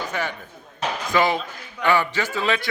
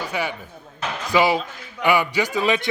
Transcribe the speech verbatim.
What's happening? So, uh, just to let you